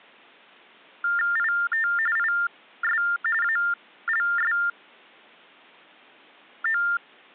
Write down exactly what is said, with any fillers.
(no speech)